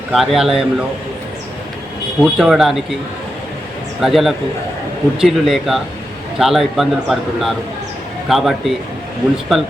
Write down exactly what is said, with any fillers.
కార్యాలయంలో కూర్చోవడానికి ప్రజలకు కుర్చీలు లేక చాలా ఇబ్బందులు పడుతున్నారు. కాబట్టి మున్సిపల్